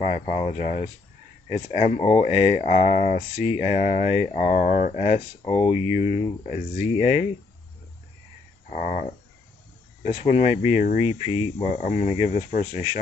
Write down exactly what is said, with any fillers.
I apologize. It's M O A C I R S O U Z A. Uh, this one might be a repeat, but I'm going to give this person a shout.